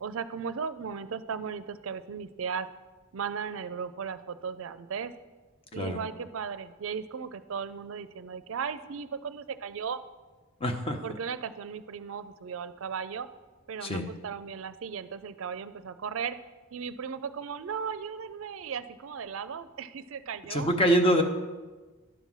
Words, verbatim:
O sea, como esos momentos tan bonitos que a veces mis tías mandan en el grupo las fotos de antes, y digo: "Ay, Claro. qué padre". Y ahí es como que todo el mundo diciendo de que: "Ay, sí, fue cuando se cayó". Porque una ocasión mi primo se subió al caballo, pero no Sí. ajustaron bien la silla, entonces el caballo empezó a correr y mi primo fue como: "No, ayúdenme", y así como de lado y se Se cayó. fue cayendo de